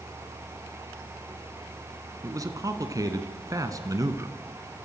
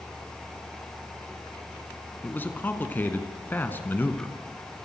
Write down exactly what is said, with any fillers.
It was a complicated, fast maneuver.